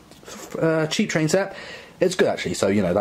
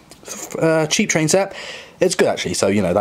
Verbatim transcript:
uh, Cheap Train set. It's good actually, so you know that